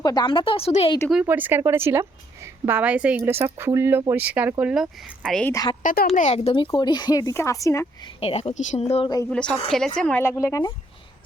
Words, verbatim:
আমরা তো শুধু এইটুকুই পরিষ্কার করেছিলাম, বাবা এসে এইগুলো সব খুললো, পরিষ্কার করলো। আর এই ধারটা তো আমরা একদমই করি, এদিকে আসি না। এই দেখো কি সুন্দর এইগুলো সব ফেলেছে ময়লাগুলো, এখানে